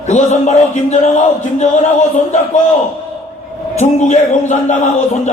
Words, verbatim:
그것은 바로 김정은하고 김정은하고 손잡고 중국의 공산당하고 손잡고